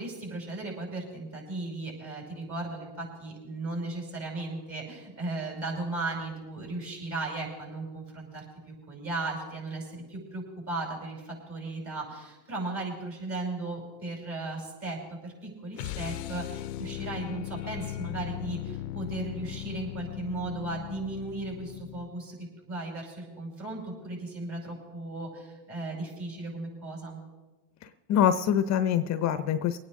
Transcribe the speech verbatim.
Potresti procedere poi per tentativi, ehm, ti ricordo che infatti non necessariamente, ehm, da domani tu riuscirai, ecco, a non confrontarti più con gli altri, a non essere più preoccupata per il fattore età, però magari procedendo per eh, step, per piccoli step, riuscirai, non so, pensi magari di poter riuscire in qualche modo a diminuire questo focus che tu hai verso il confronto, oppure ti sembra troppo, ehm, difficile come cosa? No, assolutamente. Guarda, in ques